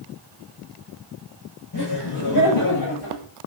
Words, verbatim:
(no speech)